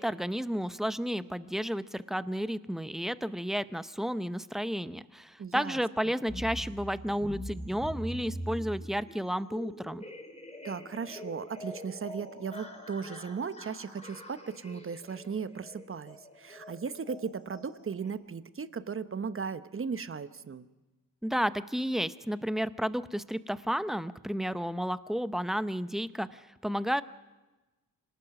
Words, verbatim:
организму сложнее поддерживать циркадные ритмы, и это влияет на сон и настроение. Также Ясно. полезно чаще бывать на улице днем или использовать яркие лампы утром. Так, хорошо, отличный совет. Я вот тоже зимой чаще хочу спать почему-то и сложнее просыпаюсь. А есть ли какие-то продукты или напитки, которые помогают или мешают сну? Да, такие есть. Например, продукты с триптофаном, к примеру, молоко, бананы, индейка, помогают